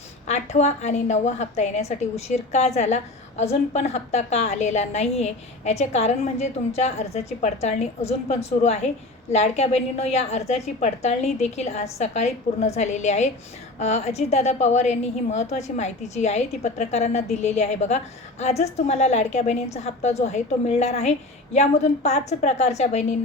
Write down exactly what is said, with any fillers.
आठवा आणि नववा हप्ता येण्यासाठी उशीर का झाला, अजून पण हप्ता का आलेला नाही आहे, याचे कारण म्हणजे तुमच्या अर्जाची पडताळणी अजून पण सुरू आहे. लाडक्या बहिणींनो, या अर्जाची पडताळणी देखील आज सकाळी पूर्ण झालेली आहे. अजितदादा पवार यांनी ही महत्त्वाची माहिती जी आहे ती पत्रकारांना दिलेली आहे. बघा, आजच तुम्हाला लाडक्या बहिणींचा हप्ता जो आहे तो मिळणार आहे. यामधून पाच प्रकारच्या बहिणींना